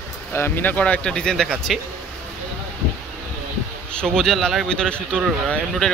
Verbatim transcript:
মিনা করা একটা ডিজাইন দেখাচ্ছি। সবুজের লালের ভিতরে সুতোর এমব্রয়ডারি